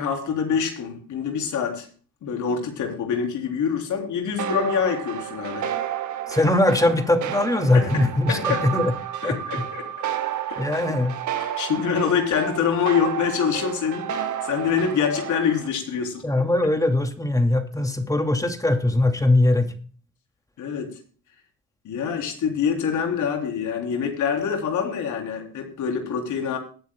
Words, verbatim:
haftada beş gün, günde bir saat böyle orta tempo benimki gibi yürürsem yedi yüz gram yağ yakıyorsun abi. Sen onu akşam bir tatlı alıyorsun zaten. Yani. Şimdi ben olayı kendi tarafıma yormaya çalışıyorum senin. Sen de beni gerçeklerle yüzleştiriyorsun. Ya ama öyle dostum, yani yaptığın sporu boşa çıkartıyorsun akşam yiyerek. Evet. Ya işte diyet önemli abi. Yani yemeklerde de falan da yani hep böyle protein